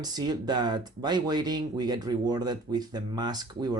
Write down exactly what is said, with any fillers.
see that by waiting we get rewarded with the mask we were